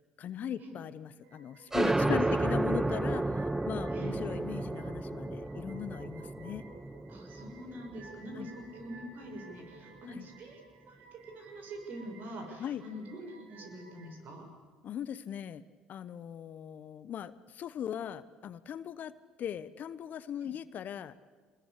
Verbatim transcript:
かなりいっぱいあります。あの、スピリチュアル的なものから、まあ、面白い明治な話まで、いろんなのありますね。あ、そうなんですか。なんはい。かすごく興味深いですね。あの、はい。スピリチュアル的な話っていうのは、はい。あの、どんな話だったんですか？あのですね、あの、まあ、祖父は、あの、田んぼがあって、田んぼがその家から